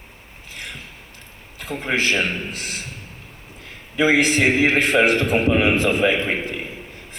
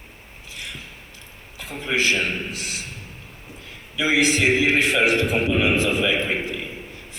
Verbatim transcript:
Conclusions. Do E C D refers to components of equity,